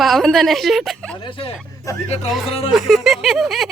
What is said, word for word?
പാവം തന്നെ